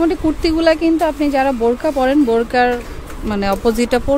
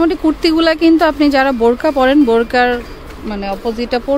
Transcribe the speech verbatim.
মোটামুটি কুর্তিগুলা কিন্তু আপনি যারা বোরকা পরেন বোরকার মানে অপোজিটটা